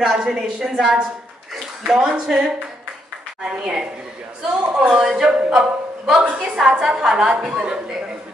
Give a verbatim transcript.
Congratulations, आज launch है है। सो so, uh, जब अब वक्त के साथ साथ हालात भी बदलते हैं